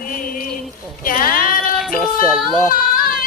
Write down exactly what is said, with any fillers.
Ya Rasulullah.